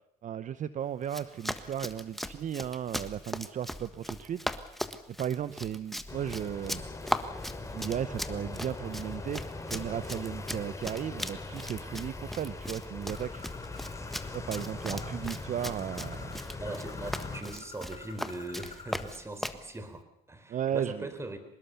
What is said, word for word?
Enfin, je sais pas, on verra, parce que l'histoire est loin d'être finie, hein. La fin de l'histoire, c'est pas pour tout de suite. Et par exemple, c'est une... moi je, je me dirais ça pourrait être bien pour l'humanité. C'est une race alien qui, qui arrive, on va tous être unis contre elle, tu vois, si on nous attaque. Là, par exemple, il n'y aura plus d'histoire. Euh... Là, là, tu sors des films de science-fiction. Ouais, là, ça je... peut être vrai.